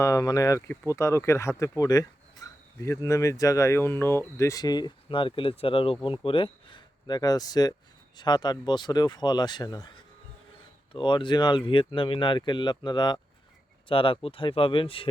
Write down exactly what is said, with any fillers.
মানে আর কি প্রতারকের হাতে পড়ে ভিয়েতনামের জায়গায় অন্য দেশি নারকেলের চারা রোপণ করে দেখা যাচ্ছে সাত আট বছরেও ফল আসে না। তো অরিজিনাল ভিয়েতনামি নারকেল আপনারা চারা কোথায় পাবেন?